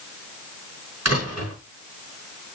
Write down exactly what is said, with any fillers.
(no speech)